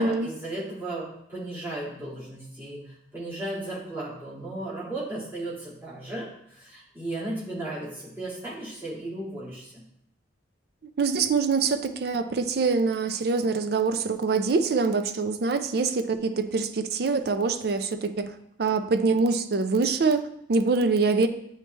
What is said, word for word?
из-за этого понижают должности, понижают зарплату, но работа остается та же, и она тебе нравится. Ты останешься или уволишься? Ну, здесь нужно все-таки прийти на серьезный разговор с руководителем, вообще узнать, есть ли какие-то перспективы того, что я все-таки поднимусь выше, не буду ли я